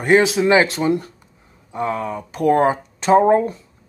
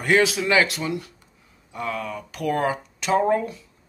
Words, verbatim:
Here's the next one, uh, Portoro